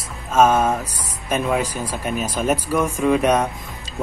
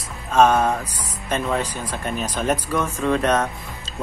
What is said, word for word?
uh, ten wires yun sa kanya. So let's go through the